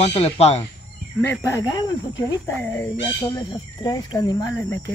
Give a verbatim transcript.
¿Cuánto le pagan? Me pagaban porque ahorita ya solo esos tres animales me quedan.